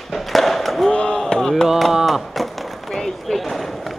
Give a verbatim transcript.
우와. 우와.